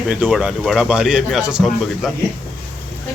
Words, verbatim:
मेदू वडा आणि वडा भारी आहे, मी असंच खाऊन बघितला.